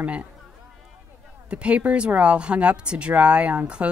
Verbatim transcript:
The papers were all hung up to dry on clothes